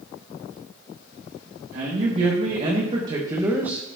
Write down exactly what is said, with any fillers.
Can you give me any particulars?